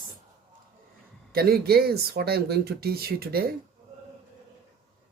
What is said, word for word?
Can you guess what I am going to teach you today?